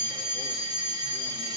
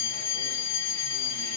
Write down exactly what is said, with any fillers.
(no speech)